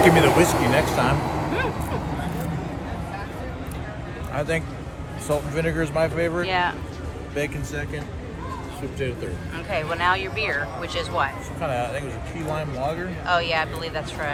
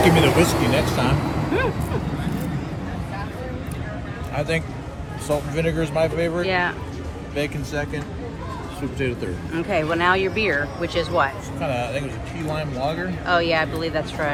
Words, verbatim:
Give me the whiskey next time. I think salt and vinegar is my favorite. Yeah. Bacon second. Sweet potato third. Okay, well now your beer, which is what? Kind of, I think it was a key lime lager. Oh yeah, I believe that's right.